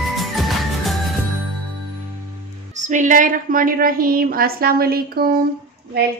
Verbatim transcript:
बिस्मिल्लाहिर्रहमानिर्रहीम, अस्सलाम वालेकुम। वेलकम